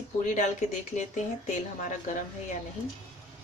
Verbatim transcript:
पूरी डाल के देख लेते हैं तेल हमारा गर्म है या नहीं।